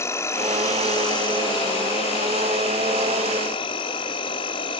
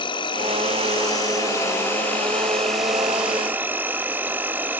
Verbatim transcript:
(no speech)